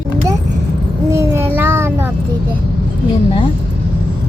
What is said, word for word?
ನೀನೆಲ್ಲ ನೋಡ್ತಿದ್ದೆ ಏನ